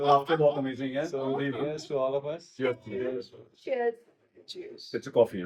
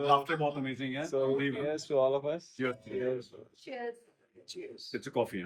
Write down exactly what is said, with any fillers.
आपके बहुत अमेजिंग है. So cheers to all of us. Cheers. Cheers. Cheers. It's a coffee.